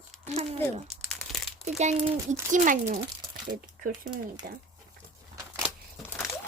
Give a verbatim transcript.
한등 일단 있기만요. 그래도 좋습니다.